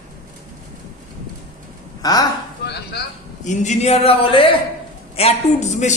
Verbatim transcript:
হ্যাঁ, ইঞ্জিনিয়াররা বলে অ্যাটুডস মেশিন।